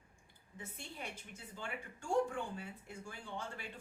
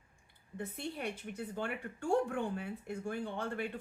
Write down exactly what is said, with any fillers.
the C H, which is bonded to two bromines, is going all the way to